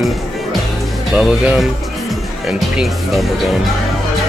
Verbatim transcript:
bubblegum and pink bubblegum.